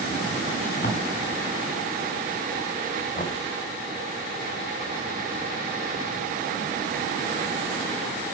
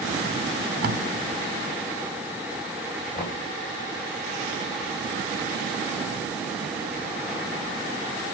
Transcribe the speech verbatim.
(no speech)